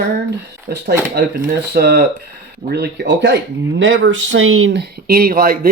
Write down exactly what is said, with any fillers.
Let's take and open this up really quick. Okay, never seen any like this.